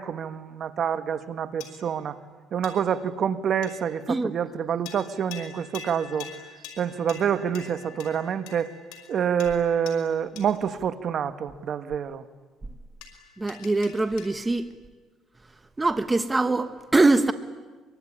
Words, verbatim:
come una targa su una persona, è una cosa più complessa che è fatta di altre valutazioni, e in questo caso penso davvero che lui sia stato veramente eh, molto sfortunato, davvero. Beh, direi proprio di sì. No, perché stavo, stavo